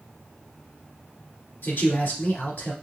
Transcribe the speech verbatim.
Did you ask me? I'll tell.